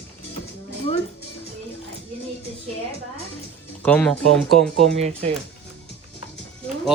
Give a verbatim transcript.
Good. You need to share, ba? Comb, comb, comb, comb your hair.